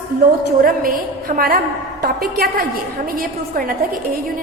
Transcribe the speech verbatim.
लो theorem में हमारा topic क्या था, ये हमें ये प्रूफ करना था कि ए यूनियन